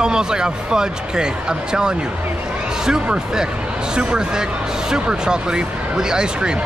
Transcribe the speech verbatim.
Almost like a fudge cake, I'm telling you. Super thick, super thick, super chocolatey with the ice cream.